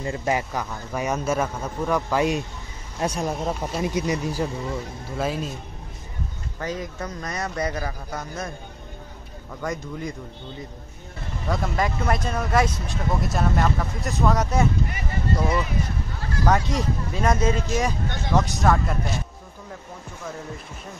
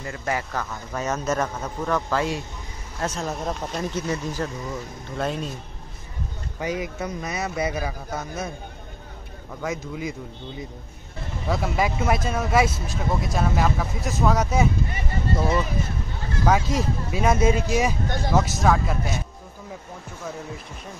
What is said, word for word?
मेरे बैग का हाल भाई, अंदर रखा था पूरा भाई, ऐसा लग रहा पता नहीं कितने दिन से धुला ही नहीं भाई, एकदम नया बैग रखा था अंदर और भाई धूल ही धूल धूल ही धूल। Welcome back to my channel guys, mister को के चैनल में आपका फिर से स्वागत है। तो बाकी बिना देरी किए व्लॉग स्टार्ट करते हैं। दोस्तों मैं पहुंच चुका रेलवे स्टेशन